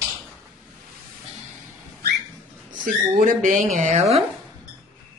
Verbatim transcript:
Segura bem ela.